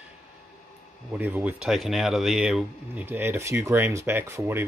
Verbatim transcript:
whatever we've taken out of there, we need to add a few grams back for whatever